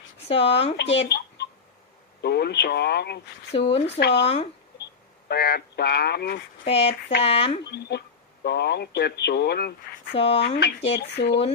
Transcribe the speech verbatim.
สองเจ็ดศูนย์สองศูนย์สองแปดสามแปดสามสองเจ็ดศูนย์สองเจ็ดศูนย์